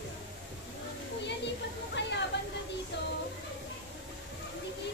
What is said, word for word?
Kuya, lipat mo kaya banda dito. Hindi